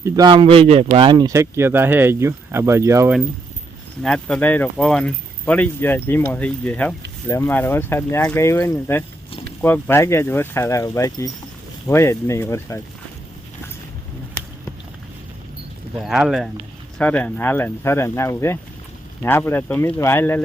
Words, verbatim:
એ તો આમ વહી જાય, પણ આની શક્યતા છે હજુ આ બાજુ આવવાની. આજ તો ડાયરો પવન પડી જ જાય, ધીમો થઈ ગયો સાવ. એટલે અમારે વરસાદની આગાહી હોય ને ત્યારે કોઈક ભાગ્યા જ વરસાદ આવે, બાકી હોય જ નહીં વરસાદ. હાલે ને સરે ને હાલે ને સરે ને આવું છે. આપણે તો મિત્રો હાલે